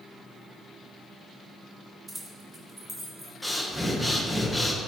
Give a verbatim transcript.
(no speech)